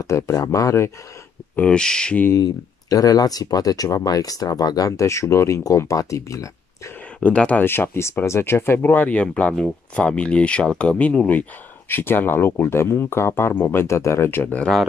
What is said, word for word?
prea mare și relații poate ceva mai extravagante și unor incompatibile. În data de șaptesprezece februarie, în planul familiei și al căminului și chiar la locul de muncă, apar momente de regenerare